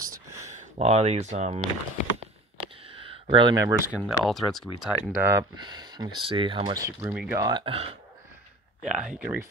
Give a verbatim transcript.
A lot of these um, rally members can, all threads can be tightened up. Let me see how much room you got. Yeah, you can re